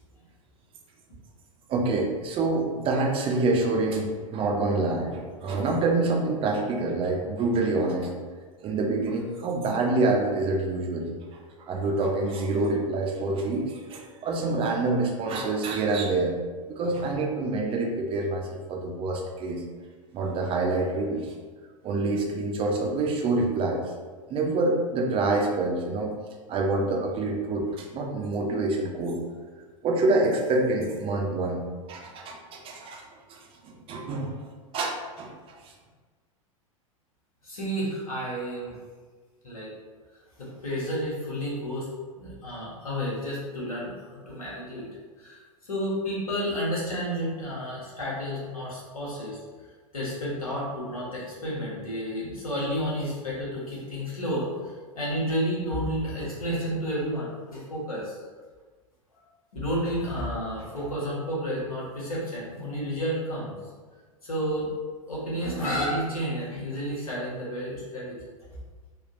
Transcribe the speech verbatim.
Okay, so that's reassuring, not going to lie. Uh, now tell me something practical, like brutally honest. In the beginning, how badly are, is it usually? Are we talking zero replies for weeks or some random responses here and there? Because I need to mentally prepare myself for the worst case, not the highlight reels. Only screenshots always show replies. Never the dry spells, you know. I want the ugly truth, not motivation code. What should I expect in month one? See, I like the pressure it fully goes uh, away just to learn how to manage it. So people understand you uh, status, not process. They respect the output, not the experiment. They so early on is better to keep things slow, and you really don't need explanation to everyone to focus. You don't need uh, focus on progress, not perception. Only result comes. So opinions slowly change, and easily silence the better strategy.